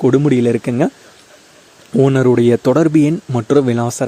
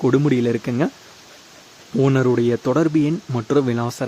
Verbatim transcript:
கொடுமுடியில் இருக்குங்க. ஓனருடைய தொடர்பு எண் மற்றும் விலாசம்